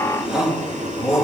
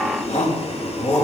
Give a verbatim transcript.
(no speech)